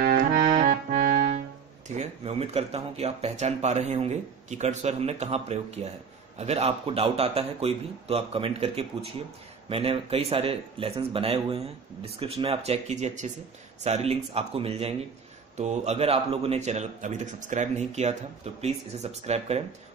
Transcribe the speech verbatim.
ठीक है, मैं उम्मीद करता हूं कि आप पहचान पा रहे होंगे कि कर्ट स्वर हमने कहां प्रयोग किया है। अगर आपको डाउट आता है कोई भी तो आप कमेंट करके पूछिए। मैंने कई सारे लेसन्स बनाए हुए हैं, डिस्क्रिप्शन में आप चेक कीजिए अच्छे से, सारी लिंक्स आपको मिल जाएंगी। तो अगर आप लोगों ने चैनल अभी तक सब्सक्राइब नहीं किया था तो प्लीज इसे सब्सक्राइब करें